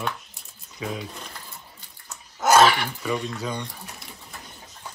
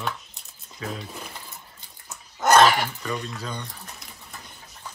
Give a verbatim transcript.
저 로빈, 로빈성